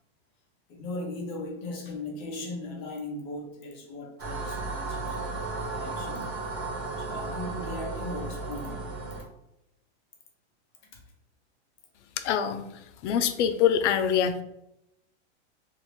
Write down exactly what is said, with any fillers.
Ignoring either witness communication, aligning both is what makes moments of thoughtful connection. So, are people reacting or responding? Uh, Most people are reacting